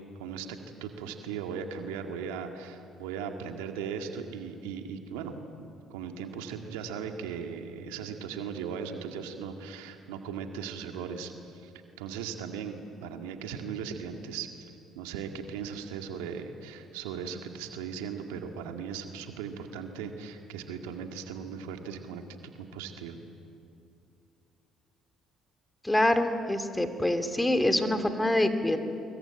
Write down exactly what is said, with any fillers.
con esta actitud positiva, voy a cambiar, voy a, voy a aprender de esto y, y, y bueno, con el tiempo usted ya sabe que esa situación lo llevó a eso, entonces ya usted no, no comete esos errores. Entonces también para mí hay que ser muy resilientes. No sé qué piensa usted sobre, sobre eso que te estoy diciendo, pero para mí es súper importante que espiritualmente estemos muy fuertes y con una actitud muy positiva. Claro, este, pues sí, es una forma de cuidar